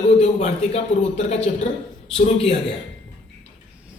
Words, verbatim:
उद्योग भारती का पूर्वोत्तर का चैप्टर शुरू किया गया।